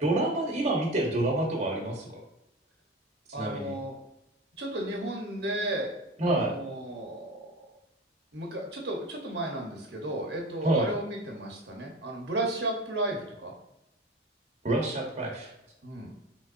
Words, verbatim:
ドラマで今見てるドラマとかありますか？ちなみに。あの、ちょっと日本で、あはい。の、むかちょっとちょっと前なんですけど、えっと、あれをはい。見てましたね。あの、ブラッシュアップライフとか。ブラッシュアップライフ。うん。